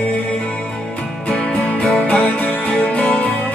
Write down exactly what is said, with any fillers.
(no speech)